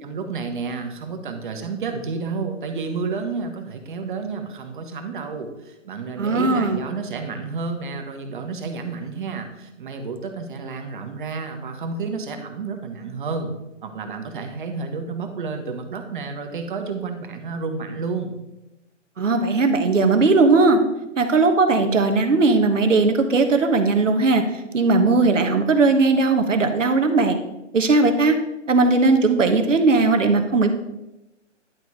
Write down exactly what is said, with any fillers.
Trong lúc này nè, không có cần chờ sấm chớp làm chi đâu, tại vì mưa lớn nha, có thể kéo đến nha mà không có sấm đâu. Bạn nên để ý là À, gió nó sẽ mạnh hơn nè, rồi nhiệt độ nó sẽ giảm mạnh ha. Mây bụi tích nó sẽ lan rộng ra và không khí nó sẽ ẩm rất là nặng hơn. Hoặc là bạn có thể thấy hơi nước nó bốc lên từ mặt đất nè, rồi cây cối xung quanh bạn á, rung mạnh luôn. ờ, vậy hả bạn? Giờ mới biết luôn á. Mà có lúc á bạn trời nắng nè mà mây đen nó cứ kéo tới rất là nhanh luôn ha. Nhưng mà mưa thì lại không có rơi ngay đâu mà phải đợi lâu lắm bạn. Vì sao vậy ta? Là mình thì nên chuẩn bị như thế nào để mà không bị